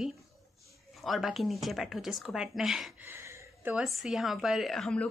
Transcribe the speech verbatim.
और बाकी नीचे बैठो जिसको बैठना है। तो बस यहाँ पर हम लोग